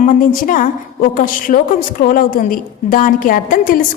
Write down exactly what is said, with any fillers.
సంబంధించిన ఒక శ్లోకం స్క్రోల్ అవుతుంది. దానికి అర్థం తెలుసు